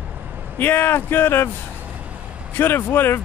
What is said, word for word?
Yeah, could have. Could have, would have.